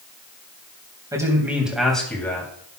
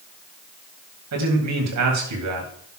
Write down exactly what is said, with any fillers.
I didn't mean to ask you that.